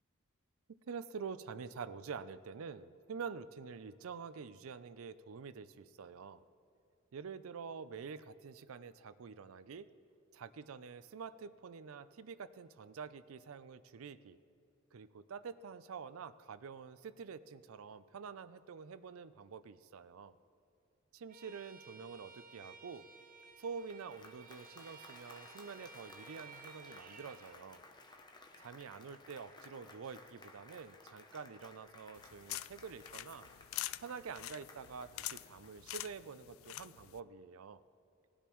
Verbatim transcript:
스트레스로 잠이 잘 오지 않을 때는 수면 루틴을 일정하게 유지하는 게 도움이 될 수 있어요. 예를 들어 매일 같은 시간에 자고 일어나기, 자기 전에 스마트폰이나 티비 같은 전자기기 사용을 줄이기, 그리고 따뜻한 샤워나 가벼운 스트레칭처럼 편안한 활동을 해보는 방법이 있어요. 침실은 조명을 어둡게 하고 소음이나 온도도 신경 쓰면 숙면에 더 유리한 환경이 만들어져요. 잠이 안 올 때 억지로 누워있기보다는 잠깐 일어나서 조용히 책을 읽거나 편하게 앉아 있다가 다시 잠을 시도해보는 것도 한 방법이에요.